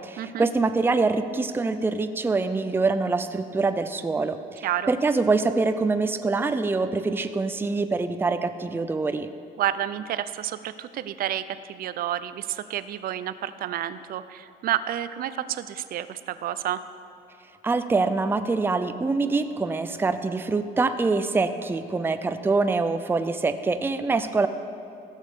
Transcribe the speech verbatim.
Mh-mh. Questi materiali arricchiscono il terriccio e migliorano la struttura del suolo. Per Chiaro. caso vuoi sapere come mescolarli o preferisci consigli per evitare cattivi odori? Guarda, mi interessa soprattutto evitare i cattivi odori, visto che vivo in appartamento, ma eh, come faccio a gestire questa cosa? Alterna materiali umidi come scarti di frutta e secchi come cartone o foglie secche e mescola